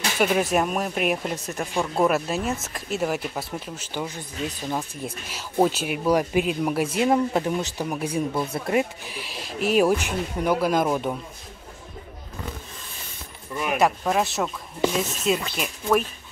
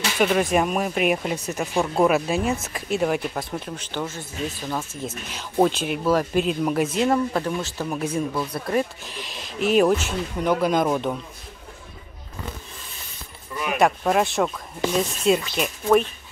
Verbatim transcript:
Ну что, друзья, мы приехали в светофор город Донецк, и давайте посмотрим, что же здесь у нас есть. Очередь была перед магазином, потому что магазин был закрыт, и очень много народу. Итак, порошок для стирки. Ой,